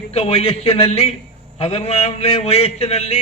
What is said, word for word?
ಚಿಕ್ಕ ವಯಸ್ಸಿನಲ್ಲಿ ಹದಿನಾರನೇ ವಯಸ್ಸಿನಲ್ಲಿ